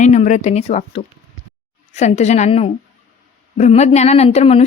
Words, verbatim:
आणि नम्रतेनेच वागतो. संतजनांनो, ब्रह्मज्ञानानंतर मनुष्य